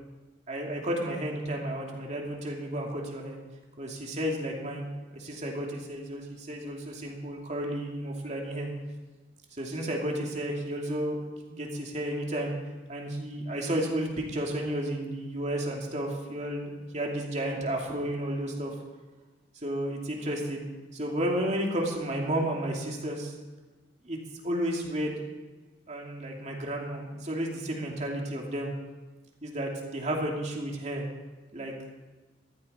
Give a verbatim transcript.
I, I cut my hair anytime I want. My dad would tell me, go and cut your hair. Because he says, like mine, since I got his hair, he also he says also simple, curly, you know, flani hair. So since I got his hair, he also gets his hair anytime. And he, I saw his old pictures when he was in the U S and stuff. He, had- he had this giant afro, you know, all those stuff. So it's interesting. So when, when it comes to my mom and my sisters, it's always weird. And like my grandma, it's always the same mentality of them, is that they have an issue with hair. Like